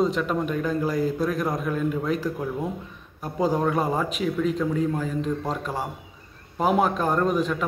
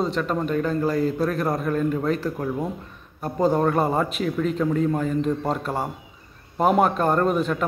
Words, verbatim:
சட்டமன்ற இடங்களை பெறுகிறார்கள் என்று வைத்துக்கொள்வோம். அப்போது அவர்களால் ஆட்சியை பிடிக்க முடியுமா என்று பார்க்கலாம். பாமக அறுபது சட்ட